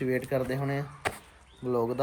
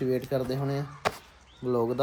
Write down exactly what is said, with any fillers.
Wait ਕਰਦੇ ਹੋਣੇ ਆ ਵਲੌਗ ਦਾ।